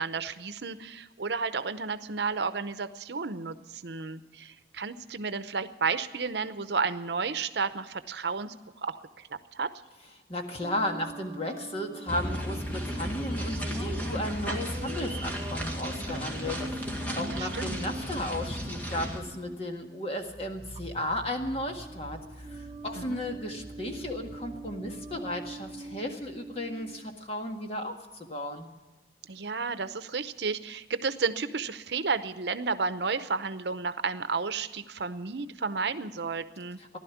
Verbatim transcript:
schließen oder halt auch internationale Organisationen nutzen. Kannst du mir denn vielleicht Beispiele nennen, wo so ein Neustart nach Vertrauensbruch auch geklappt hat? Na klar, nach dem Brexit haben Großbritannien und die E U ein neues Handelsabkommen ausgehandelt. Auch nach dem NAFTA-Ausstieg gab es mit den U S M C A einen Neustart. Offene Gespräche und Kompromissbereitschaft helfen übrigens, Vertrauen wieder aufzubauen. Ja, das ist richtig. Gibt es denn typische Fehler, die Länder bei Neuverhandlungen nach einem Ausstieg vermied vermeiden sollten?